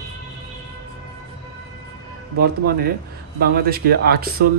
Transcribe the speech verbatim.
বর্তমানে বাংলাদেশকে আটচল্লিশ